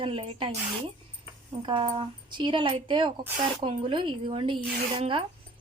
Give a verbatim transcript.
Late అయింది. ఇంకా చీరలు అయితే ఒక్కొక్కసారి కొంగులు ఇదిగోండి ఈ విధంగా